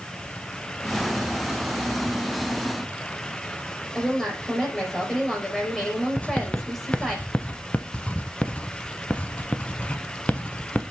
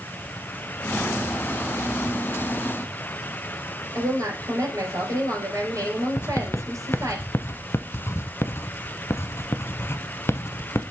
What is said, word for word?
I will not connect myself any longer by remaining among friends. Please be quiet.